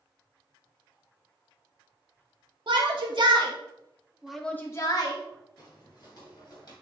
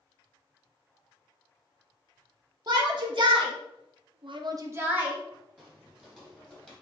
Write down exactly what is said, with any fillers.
Why won't you die? Why won't you die?